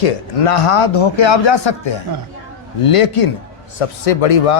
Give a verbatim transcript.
नहा धो के आप जा सकते हैं, लेकिन सबसे बड़ी बात